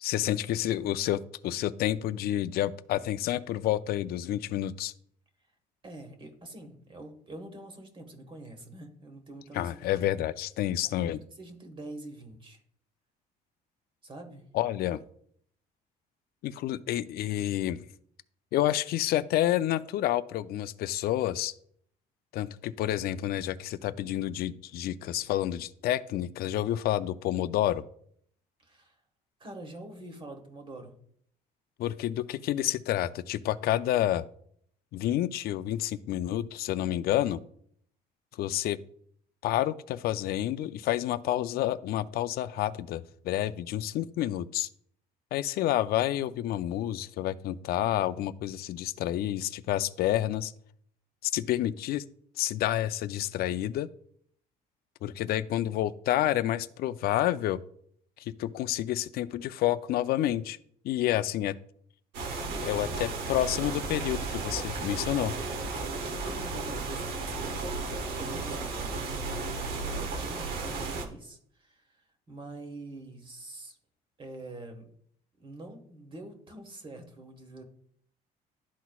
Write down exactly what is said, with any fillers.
Você sente que esse- o seu, o seu tempo de, de a- atenção é por volta aí dos vinte minutos? É, eu- assim, eu, eu não tenho noção de tempo, você me conhece, né? Eu não tenho muita Ah, noção de é tempo. verdade, tem isso Acredito também. que seja entre dez e vinte, sabe? Olha, inclu e, e eu acho que isso é até natural para algumas pessoas. Tanto que, por exemplo, né, já que você está pedindo de dicas falando de técnicas, já ouviu falar do Pomodoro? Cara, já ouvi falar do Pomodoro. Porque do que que ele se trata? Tipo, a cada vinte ou vinte e cinco minutos, se eu não me engano, você para o que está fazendo e faz uma pausa, uma pausa rápida, breve, de uns cinco minutos. Aí, sei lá, vai ouvir uma música, vai cantar, alguma coisa, se distrair, esticar as pernas, se permitir se dar essa distraída. Porque daí quando voltar é mais provável que tu consiga esse tempo de foco novamente. E é assim, é, é o até próximo do período que você mencionou. Então, você conseguiu focar. Eu não consigo focar por mais, por mais, mas é, não deu tão certo, vamos dizer